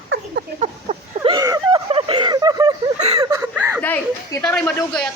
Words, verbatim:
Day, kita rin madugay at